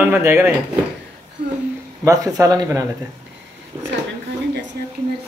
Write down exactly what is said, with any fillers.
बन जाएगा ना ये। बस फिर सालन ही बना लेते हैं। सालन खा लें जैसे आपकी मर्जी।